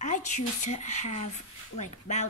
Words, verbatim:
I choose to have like mountains.